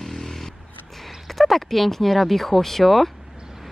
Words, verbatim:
Kto tak pięknie robi, Husiu?